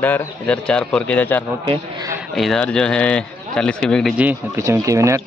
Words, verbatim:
इधर इधर चार फोर के इधर चार फोर के इधर जो है चालीस के बिग डी जी पीछे में कैबिनेट